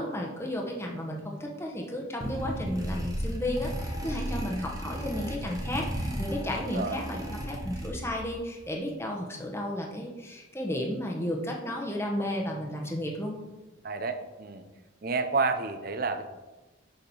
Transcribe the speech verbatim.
Nếu mà cứ vô cái ngành mà mình không thích á, thì cứ trong cái quá trình làm sinh viên á, cứ hãy cho mình học hỏi thêm những cái ngành khác, những cái trải nghiệm khác và cho phép mình thử sai đi, để biết đâu thật sự đâu là cái cái điểm mà vừa kết nối giữa đam mê và mình làm sự nghiệp luôn. Hay đấy. Ừm, nghe qua thì thấy là